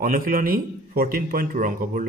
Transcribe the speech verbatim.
অনুশীলনী চৈধ্য পইণ্ট দুই অংকবোৰ